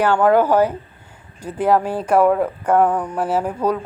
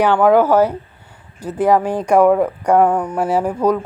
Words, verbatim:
আমারও হয় যদি আমি কারোর মানে আমি ভুল